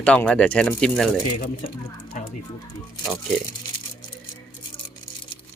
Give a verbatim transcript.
ต้องแล้วเดี๋ยวใช้น้ำจิ้มนั่นเลยโอเคครับไม่ใช่ทางซีฟู้ดโอเค